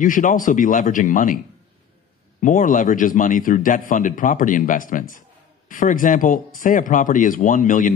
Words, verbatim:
You should also be leveraging money. Moore leverages money through debt-funded property investments. For example, say a property is one million